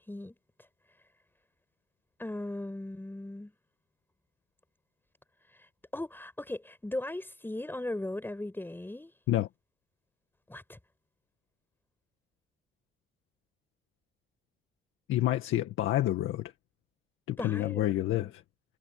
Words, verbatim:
eat. Um. Oh, okay. Do I see it on the road every day? No. What? You might see it by the road, depending by... on where you live.